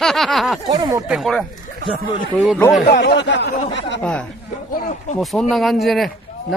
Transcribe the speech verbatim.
これ持って、これ。ということで、はい。もうそんな感じでね。